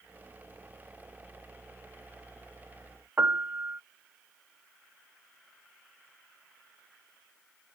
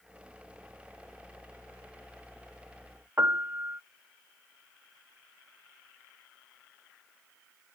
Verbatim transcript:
(no speech)